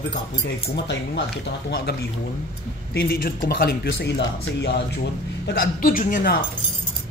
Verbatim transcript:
Kapoy kay ko matay ni madto ta nga tunga gabihon. Hindi jud ko makalimpyo sa ila sa iya jud. Taga adto jud nga na